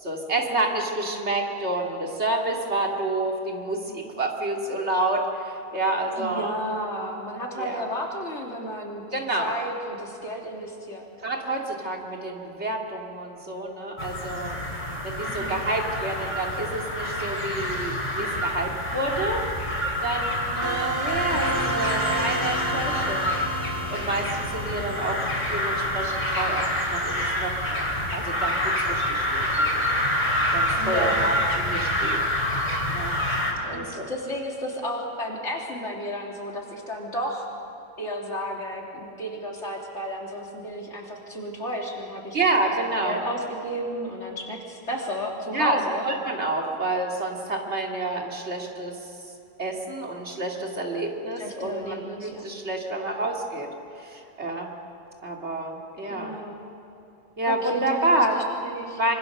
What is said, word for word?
So, das Essen hat nicht geschmeckt und der Service war doof, die Musik war viel zu laut. Ja, also Ja, man hat halt ja. Erwartungen, wenn man die Genau. Zeit und das Geld investiert. Grad heutzutage mit den Bewertungen und so, ne? Also, wenn die so gehypt werden, dann ist es nicht so, wie wie's gehypt wurde, dann, äh, ja, ist es 'ne reine Enttäuschung. Und meistens sind die ja dann auch dementsprechend teuer. Dann ist es noch also, dann wird's richtig gut, wenn's teuer Ja. nicht geht. Ja, Und also deswegen ist das auch beim Essen bei mir dann so, dass ich dann doch eher sage, weniger Salz, weil ansonsten bin ich einfach zu enttäuscht. Dann habe ich Ja, Geld genau. ausgegeben und dann schmeckt's besser zu Ja, das Hause. wollte man auch, weil sonst hat man ja 'n schlechtes Essen und 'n schlechtes Erlebnis Schlechte und man Erlebnis, fühlt ja. sich schlecht, wenn man rausgeht. Ja, aber ja. Ja. Ja, Okay, danke fürs wunderbar. Gespräch. War